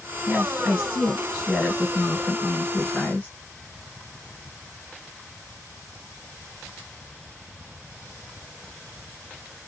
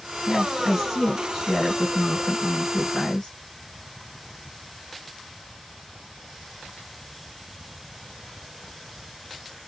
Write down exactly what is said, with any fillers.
Yes, I see it, she added, looking intently into his eyes.